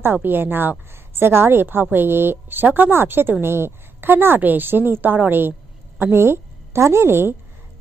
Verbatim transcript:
တောက်ပြီးတဲ့နောက်စကားတွေဖောက်ဖွေရေးရောက်ခမဖြစ်သူနဲ့ခဏတွင်ရှင်းပြီးသွားတော့တယ်အမေဒါနဲ့လေ